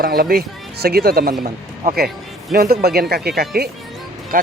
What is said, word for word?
kurang lebih segitu teman-teman. Oke, ini untuk bagian kaki-kaki.